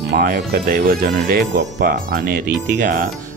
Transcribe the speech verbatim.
మా యొక్క దైవజనుడే గొప్ప అనే రీతిగా